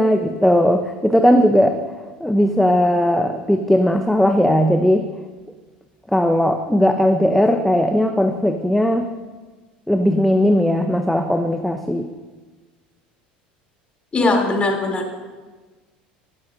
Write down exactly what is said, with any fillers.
gitu. Itu kan juga bisa bikin masalah ya. Jadi kalau nggak L D R kayaknya konfliknya lebih minim ya, masalah komunikasi. Iya, benar-benar.